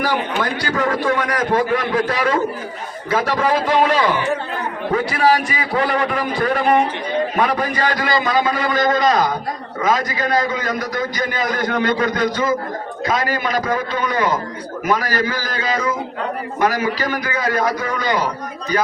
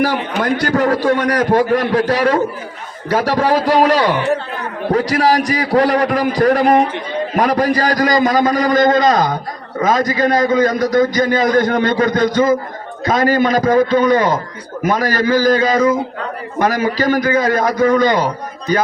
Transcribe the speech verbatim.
మంచి ప్రభుత్వం అనే ప్రోగ్రాం పెట్టారు. గత ప్రభుత్వంలో వచ్చినాంచి కూలగొట్టడం చేయడము, మన పంచాయతీలో మన మండలంలో కూడా రాజకీయ నాయకులు ఎంత దౌర్జన్యాలు చేసినా మీకు కూడా తెలుసు. కానీ మన ప్రభుత్వంలో మన ఎమ్మెల్యే గారు, మన ముఖ్యమంత్రి గారి ఆధ్వర్యంలో